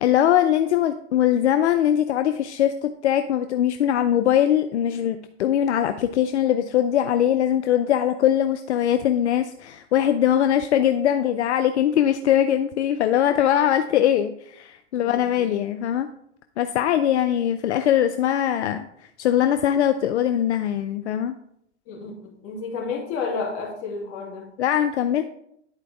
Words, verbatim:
اللي هو اللي انت مل- ملزمة ان انت تقعدي في الشيفت بتاعك، ما بتقوميش من على الموبايل، مش بتقومي من على الابليكيشن اللي بتردي عليه، لازم تردي على كل مستويات الناس. واحد دماغه ناشفة جدا بيزعلك انت بيشتمك انت، فاللي هو طب انا عملت ايه؟ اللي هو انا مالي يعني، فاهمة؟ بس عادي يعني، في الاخر اسمها شغلانة سهلة وبتقبضي منها يعني، فاهمة؟ م- م- م. انتي كملتي ولا وقفتي الحوار ده؟ لا انا كملت.